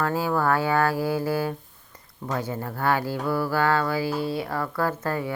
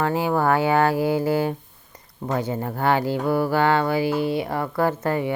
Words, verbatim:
आणि वाया गेले. भजन घाली भोगावरी अकर्तव्य